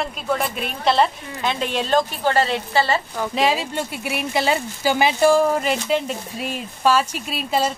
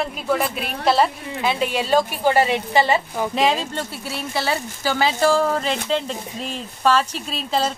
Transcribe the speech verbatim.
की కూడా green colour and yellow की కూడా రెడ్ కలర్ నేవీ బ్లూ की green colour tomato red and green పాచి గ్రీన్ కలర్